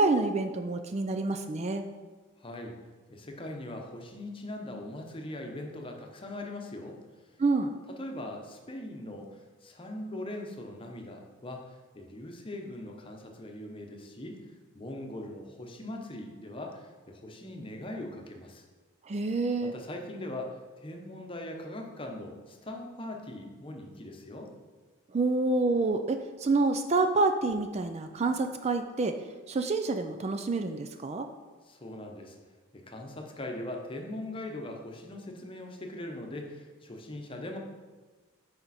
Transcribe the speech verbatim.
外のイベントも気になりますね。はい。世界には星にちなんだお祭りやイベントがたくさんありますよ。うん。例えば、スペインのサンロレンソの涙は、え流星群の観察が有名ですし、モンゴルの星祭りでは、え星に願いをかけます。へえ。また最近では、天文台や科学館のスターパーティーも人気ですよ。ほう。え、そのスターパーティーみたいな観察会って初心者でも楽しめるんですか？そうなんです。え観察会では天文ガイドが星の説明をしてくれるので、初心者でも